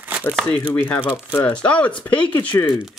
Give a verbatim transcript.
Let's see who we have up first. Oh, it's Pikachu!